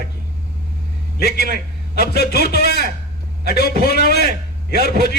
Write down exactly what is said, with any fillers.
लेकिन अब से जरूरत है अड्डो फोन आवे यार फौजी